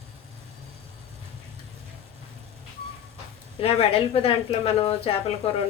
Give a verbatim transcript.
ఇలా వెడల్పు దాంట్లో మనం చేపల కూర